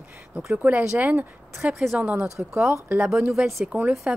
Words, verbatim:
Donc le collagène, très présent dans notre corps. La bonne nouvelle, c'est qu'on le fabrique